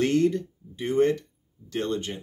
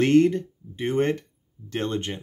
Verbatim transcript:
Lead, do it diligently.